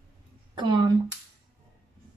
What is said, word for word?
Come on.